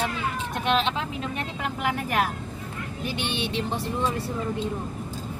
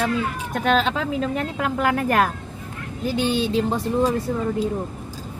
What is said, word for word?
Kata apa minumnya nih pelan-pelan aja. Jadi diembos dulu habis itu baru dihirup.